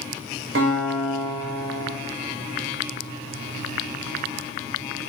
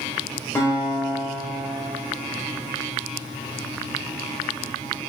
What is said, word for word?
(no speech)